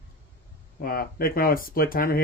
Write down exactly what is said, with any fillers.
Wow, make my own split timer here.